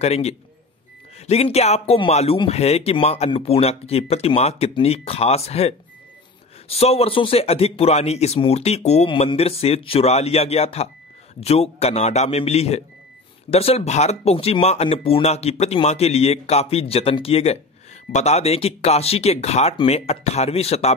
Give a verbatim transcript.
करेंगे। लेकिन क्या आपको मालूम है कि मां अन्नपूर्णा की प्रतिमा कितनी खास है? सौ वर्षों से अधिक पुरानी इस मूर्ति को मंदिर से चुरा लिया गया था, जो कनाडा में मिली है। दरअसल भारत पहुंची मां अन्नपूर्णा की प्रतिमा के लिए काफी जतन किए गए। बता दें कि काशी के घाट में अठारहवीं शताब्दी